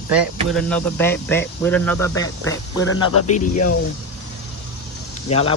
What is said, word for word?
back with another back, back with another back, back with another video. Y'all, I